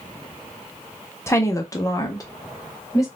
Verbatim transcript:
Tiny looked alarmed. Miss